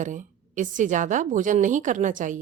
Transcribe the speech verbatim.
करें, इससे ज़्यादा भोजन नहीं करना चाहिए।